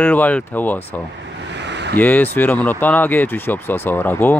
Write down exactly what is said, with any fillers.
활활 태워서 예수 이름으로 떠나게 해주시옵소서라고